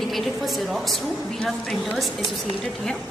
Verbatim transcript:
Dedicated for Xerox room, we have printers associated here.